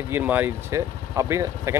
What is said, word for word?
கீர் மாறிடுச்சு அப்படின்னு செகண்ட்